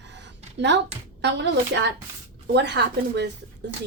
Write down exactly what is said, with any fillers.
Now, I want to look at what happened with the